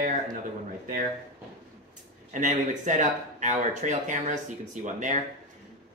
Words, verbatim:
there, another one right there. And then we would set up our trail cameras so you can see one there.